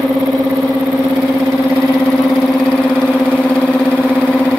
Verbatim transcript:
(no speech)